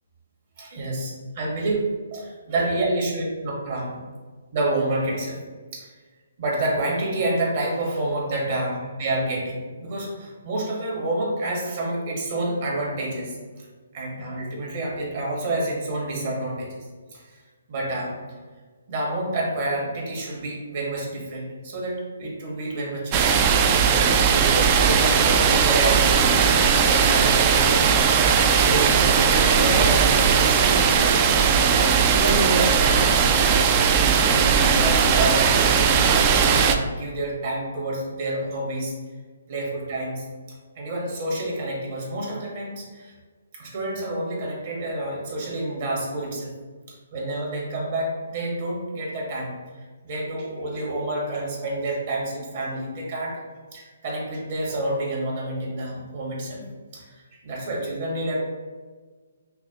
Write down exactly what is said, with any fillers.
Yes, I believe the real issue is not uh, the homework itself, but the quantity and the type of homework that uh, we are getting. Because most of the homework has some its own advantages, and uh, ultimately uh, it also has its own disadvantages. But uh, the amount and quantity should be very much different, so that it would be very much give their time towards their hobbies, playful times, and even socially connecting us. Most of the times, students are only connected uh, socially in the school itself. Whenever they come back, they don't get the time. They do only homework and spend their times with family. They can't connect with their surrounding environment in the home itself. That's why children need a